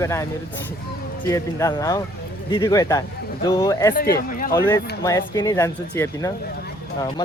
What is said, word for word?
हामीहरू चिया पिन डाल्न हो दिदीको यता जो एसके अलवेज म एसके नै जान्छु चिया पिन